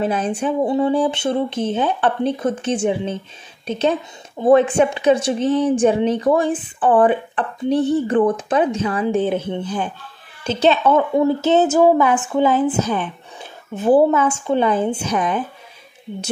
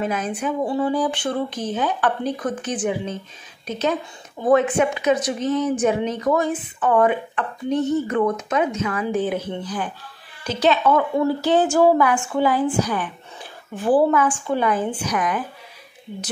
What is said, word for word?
फेमिनाइंस हैं वो उन्होंने अब शुरू की है अपनी खुद की जर्नी, ठीक है। वो एक्सेप्ट कर चुकी हैं जर्नी को इस और अपनी ही ग्रोथ पर ध्यान दे रही हैं, ठीक है। और उनके जो मैस्कुलाइंस हैं वो मैस्कुलाइंस हैं